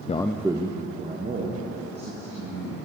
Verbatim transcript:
I'm thirty, more.